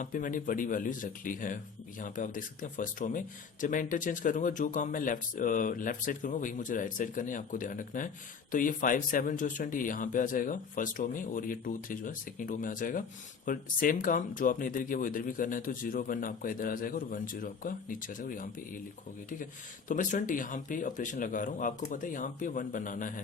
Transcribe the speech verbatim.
यहाँ पे मैंने बड़ी वैल्यूज रख ली है। यहाँ पे आप देख सकते हैं फर्स्ट रो में जब मैं इंटरचेंज करूंगा जो काम मैं लेफ्ट लेफ्ट साइड करूंगा वही मुझे राइट साइड करना है, आपको ध्यान रखना है। तो ये फाइव सेवन जो स्टूडेंट ये यहाँ पे आ जाएगा फर्स्ट रो में, और ये टू थ्री जो है सेकंड रो में आ जाएगा। और सेम काम जो आपने इधर किया वो इधर भी करना है, तो जीरो वन आपका इधर आ जाएगा और वन जीरो आपका नीचे आ जाएगा, और यहाँ पे ए लिखोगे। ठीक है, तो मैं स्टूडेंट यहाँ पे ऑपरेशन लगा रहा हूँ, आपको पता है यहाँ पे वन बनाना है।